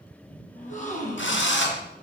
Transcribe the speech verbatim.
(no speech)